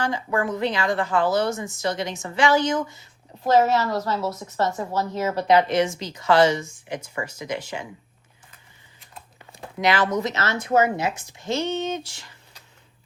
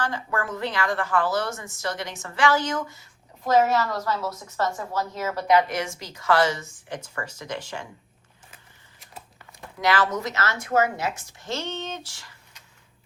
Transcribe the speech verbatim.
We're moving out of the hollows and still getting some value. Flareon was my most expensive one here, but that is because it's first edition. Now moving on to our next page.